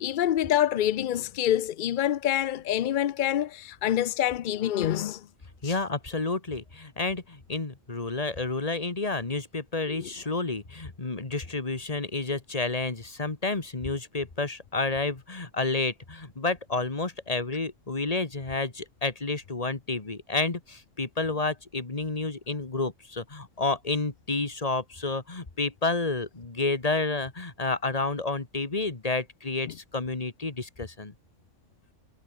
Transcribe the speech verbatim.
Even without reading skills, even can anyone can understand T V news. Yeah, absolutely. And in rural, rural India, newspaper reach slowly. Mm, Distribution is a challenge. Sometimes newspapers arrive uh, late, but almost every village has at least one T V, and people watch evening news in groups or in tea shops. uh, People gather uh, around on T V that creates community discussion.